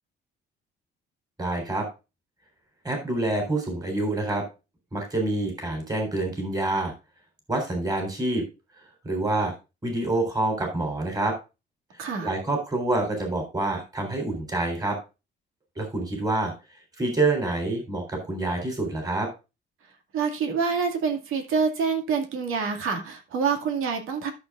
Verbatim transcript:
ได้ครับแอปดูแลผู้สูงอายุนะครับมักจะมีการแจ้งเตือนกินยาวัดสัญญาณชีพหรือว่าวิดีโอคอลกับหมอนะครับค่ะ หลายครอบครัวก็จะบอกว่าทำให้อุ่นใจครับแล้วคุณคิดว่าฟีเจอร์ไหนเหมาะกับคุณยายที่สุดล่ะครับ เราคิดว่าน่าจะเป็นฟีเจอร์แจ้งเตือนกินยาค่ะ เพราะว่าคุณยายต้องทำ